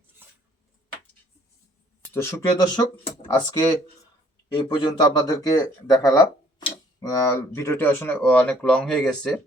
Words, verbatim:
তো সুপ্রিয় দর্শক, আজকে এই পর্যন্ত আপনাদেরকে দেখালাম। ভিডিওটি আসলে অনেক লং হয়ে গেছে।